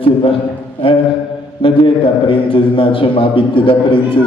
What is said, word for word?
E, Nadia je tá princezna, čo má byť teda princezna.